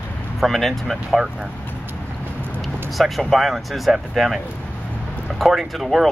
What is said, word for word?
from an intimate partner. Sexual violence is epidemic. According to the World